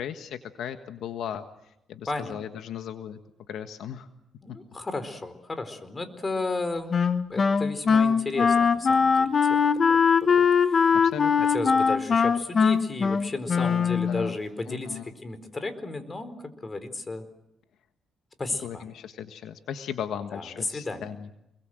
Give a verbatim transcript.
Прогрессия какая-то была, я бы сказал, я Понятно. даже назову это прогрессом. Ну, хорошо, хорошо. Но это это весьма интересная, на самом деле, тема такая, которую Абсолютно. хотелось бы дальше еще обсудить и вообще, на самом деле, Да. даже и поделиться какими-то треками, но, как говорится, спасибо. Поговорим еще в следующий раз. Спасибо вам Да, до большое. До свидания. свидания.